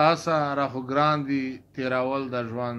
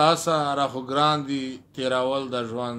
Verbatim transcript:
آسه را خو ګران دي تیرول د ژوند